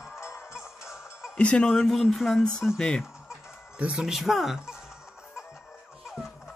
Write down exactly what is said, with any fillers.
Ist hier noch irgendwo so eine Pflanze? Nee. Das ist doch nicht wahr.